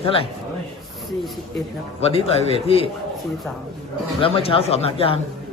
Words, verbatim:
เท่าไหร่สี่สิบเอ็ดครับวันนี้ต่อยเวทที่สี่สิบสามแล้วเมื่อเช้าสอบหนักยัง